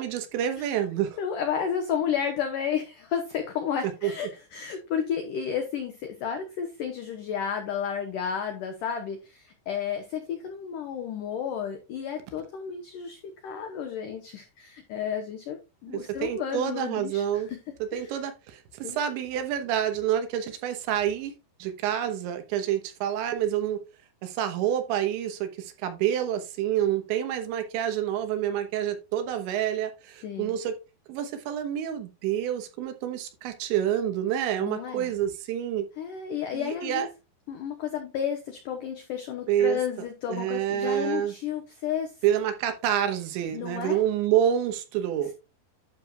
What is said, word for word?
Me descrevendo. Mas eu sou mulher também, eu sei como é. Porque, e assim, você a hora que você se sente judiada, largada, sabe, eh, você fica num mau humor e é totalmente justificável, gente. Eh, a gente é um Você ser tem humano, toda a não é bicho. razão, você tem toda você Sim. sabe, e é verdade, na hora que a gente vai sair de casa, que a gente fala: "Ai, mas eu não essa roupa isso aqui, esse cabelo assim, eu não tenho mais maquiagem nova, minha maquiagem é toda velha, o não Sim. sei o" que você fala: "Meu Deus, como eu estou me sucateando", né, é uma Não é? coisa assim, É, e a e aí e às e a vezes u uma coisa besta, tipo alguém te fechou no Besta. trânsito, alguma coisa assim, já é É. motivo pra você s Vira uma catarse, né, Não vira é? um monstro.